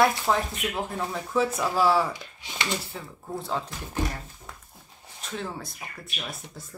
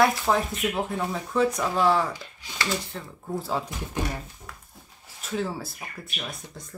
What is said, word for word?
Vielleicht fahre ich diese Woche noch mal kurz, aber nicht für großartige Dinge. Entschuldigung, es wackelt hier alles ein bisschen.